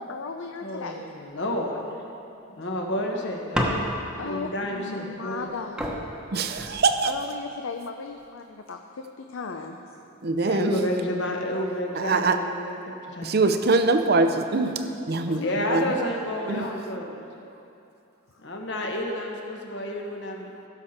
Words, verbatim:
earlier today. Oh, Lord. Oh, what is it? Oh, God, my God. Earlier today, Marie farted about fifty times. Damn. About over I, I, she was counting them farts. Mm, yummy. Yeah, I know something going on. I'm not eating. I'm supposed to go eat with them.